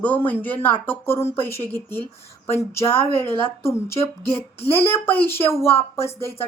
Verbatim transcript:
ग म्हणजे नाटक करून पैसे घेतील, पण ज्या वेळेला तुमचे घेतलेले पैसे वापस द्यायचा